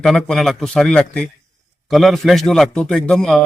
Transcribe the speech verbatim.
टणकपणा लागतो, सारी लागते. कलर फ्लॅश जो लागतो तो एकदम